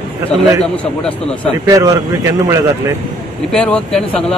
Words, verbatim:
सगळ्यांचा सपोर्ट आसतलो. Repair work बी केन्ना म्हळ्यार जातले? रिपेअर वर्क तेणें सांगला